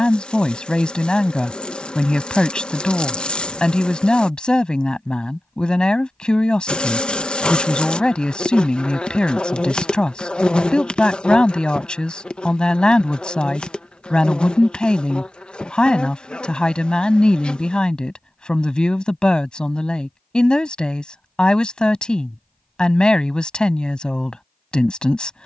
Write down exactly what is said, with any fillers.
man's voice raised in anger when he approached the door, and he was now observing that man with an air of curiosity which was already assuming the appearance of distrust. Built back round the archers, on their landward side, ran a wooden paling, high enough to hide a man kneeling behind it from the view of the birds on the lake. In those days I was thirteen, and Mary was ten years old. For instance,